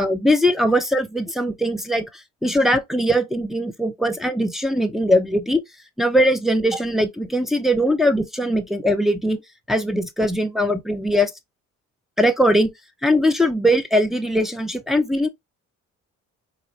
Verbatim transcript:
busy ourselves with some things like we should have clear thinking, focus, and decision making ability. Nowadays generation, like we can see, they don't have decision making ability, as we discussed in our previous recording. And we should build healthy relationship and feeling